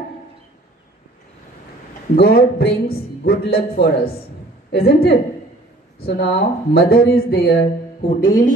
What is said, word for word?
God brings good luck for us, isn't it? So now mother is there who daily